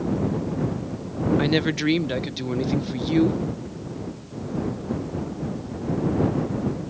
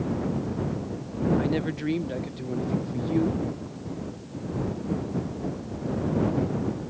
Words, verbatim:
I never dreamed I could do anything for you.